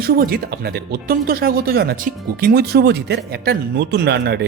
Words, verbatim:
শুভজিৎ আপনাদের অত্যন্ত স্বাগত জানাচ্ছি কুকিং উইথ শুভজিতের একটা নতুন রান্নার